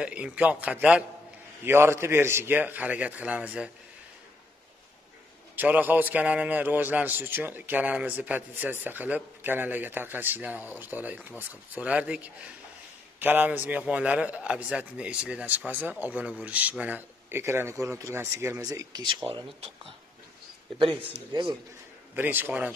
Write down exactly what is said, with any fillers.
imkon qadar yoritib berishiga harakat qilamiz. Chorrahovuz kanalini rivojlanishi uchun kanalimizni petitsiya qilib, kanallarga tarqatishlarini o'rtoqlar iltimos qilib so'rardik. Kanalimiz mehmonlari обязательно ichidan chiqmasa, obuna bo'lish. Mana ekranda ko'rinib turgan sigirimizni ikkinchi qorini tuqqan. Birinchisi bu. Birinchi qorin